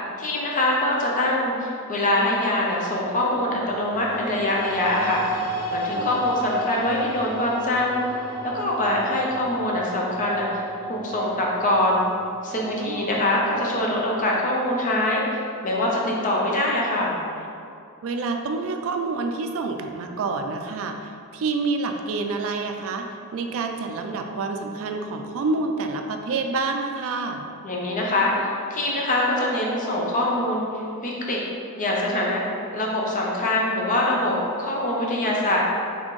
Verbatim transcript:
ทีมนะคะก็จะตั้งเวลาให้งานน่ะส่งข้อมูลอัตโนมัติเป็นระยะระยะค่ะบันทึกข้อมูลสำคัญไว้ในโน้ตความจำแล้วก็มาให้ข้อมูลน่ะสำคัญน่ะถูกส่งกลับก่อนซึ่งวิธีนี้นะคะก็จะช่วยลดโอกาสข้อมูลหายไม่ว่าจะติดต่อไม่ได้อะค่ะ เวลาต้องเลือกข้อมูลที่ส่งกลับมาก่อนนะคะทีมมีหลักเกณฑ์อะไรอะคะในการจัดลำดับความสำคัญของข้อมูลแต่ละประเภทบ้างนะคะอย่างนี้นะคะทีมนะคะก็จะเน้นส่งข้อมูลวิกฤตอย่างสถานะระบบสำคัญหรือว่าระบบข้อมูลวิทยาศาสตร์